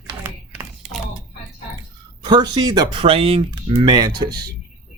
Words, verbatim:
Percy the Praying Mantis.